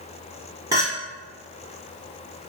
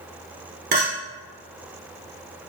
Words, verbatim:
(no speech)